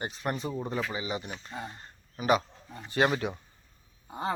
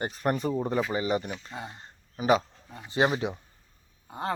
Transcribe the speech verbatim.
Expense കൂടുതൽ അപ്പോൾ എല്ലാത്തിനും ഉണ്ടോ? ചെയ്യാൻ പറ്റുമോ?